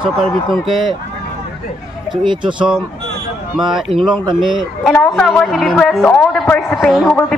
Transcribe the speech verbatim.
so parbitung ke cui cusom ma inglong tami. And also I want to request all the participants who will be